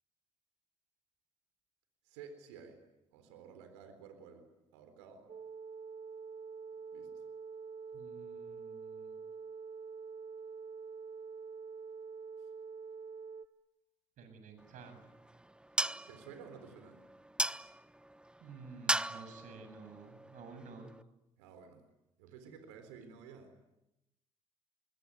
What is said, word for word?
C, sí hay. Vamos a borrarle acá el cuerpo del ahorcado. Listo. Mm, terminé en K. ¿Te suena o no te suena? Mm, no sé, no. Aún no. Ah, bueno. Yo pensé que traía ese vino ya.